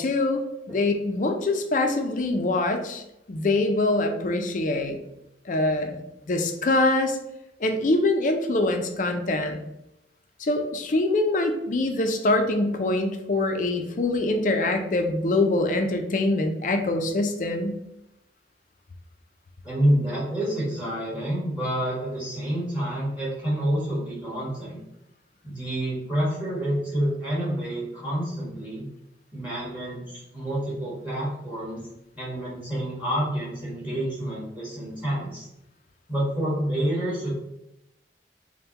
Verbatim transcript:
Two, they won't just passively watch, they will appreciate, uh, discuss, and even influence content. So, streaming might be the starting point for a fully interactive global entertainment ecosystem. I mean, that is exciting, but at the same time, it can also be daunting. The pressure is to innovate constantly, manage multiple platforms, and maintain audience engagement is intense. But for creators